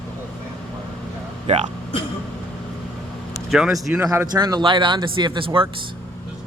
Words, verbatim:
the whole fan part. Yeah. Jonas, do you know how to turn the light on to see if this works?